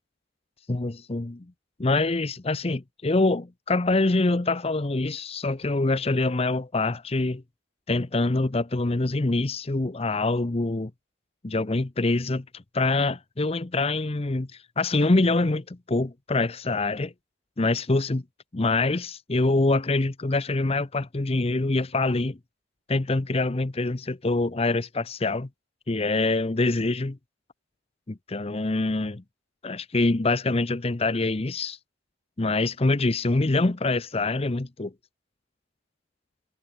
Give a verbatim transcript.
sim, sim. Mas, assim, eu, capaz de eu estar falando isso, só que eu gastaria a maior parte tentando dar pelo menos início a algo de alguma empresa para eu entrar em. Assim, um milhão é muito pouco para essa área, mas se fosse mais, eu acredito que eu gastaria a maior parte do dinheiro e ia falir tentando criar alguma empresa no setor aeroespacial, que é um desejo. Então, acho que basicamente eu tentaria isso, mas como eu disse, um milhão para essa área é muito pouco.